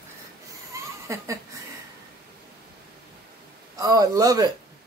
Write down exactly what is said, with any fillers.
Oh, I love it.